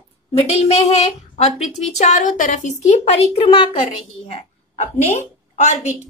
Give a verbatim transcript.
middle में है और पृथ्वी चारों तरफ इसकी परिक्रमा कर रही है अपने ऑर्बिट